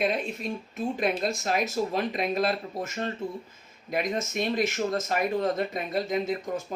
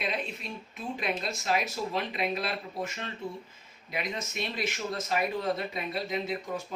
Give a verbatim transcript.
If in two triangle sides of one triangle are proportional to, that is the same ratio of the side of the other triangle, then their corresponding